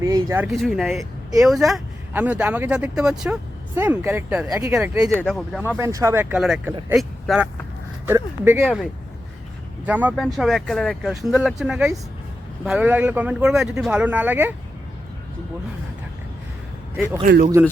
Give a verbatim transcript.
এই আর কিছুই না, এও যা আমিও আমাকে যা দেখতে পাচ্ছ সেম ক্যারেক্টার, একই ক্যারেক্টার। এই যে দেখো জামা প্যান্ট সব এক কালার এক কালার। এই তারা বেগে যাবে, জামা প্যান্ট সব এক কালার এক কালার। সুন্দর লাগছে না গাইস? ভালো লাগলে কমেন্ট করবে, আর যদি ভালো না লাগে বলো না থাক। এই ওখানে লোকজন